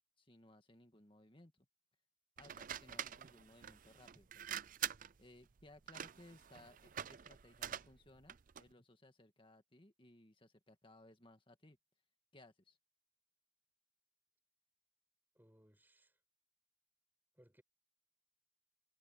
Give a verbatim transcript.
si no hace ningún movimiento. Ah, si no hace ningún movimiento rápido. Eh, queda claro que esta, esta estrategia no funciona. El oso se acerca a ti y se acerca cada vez más a ti. ¿Qué haces? Ush, porque